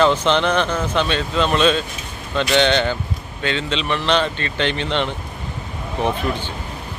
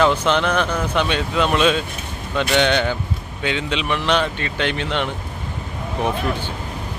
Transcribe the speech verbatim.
അവസാന സമയത്ത് നമ്മൾ മറ്റേ പെരിന്തൽമണ്ണ ടീ ടൈമിൽ നിന്നാണ് കോഫി കുടിച്ച്